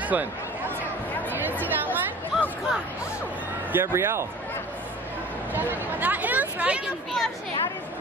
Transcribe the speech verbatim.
Excellent. You didn't see that one? Oh gosh. Gabrielle. That is dragon beer.